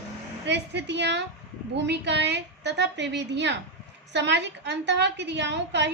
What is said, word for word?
परिस्थितियाँ, भूमिकाएं तथा प्रविधियाँ सामाजिक अंतःक्रियाओं का